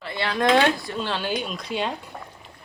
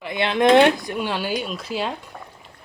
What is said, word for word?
फ्रायानो जोंना नै ओंख्रिया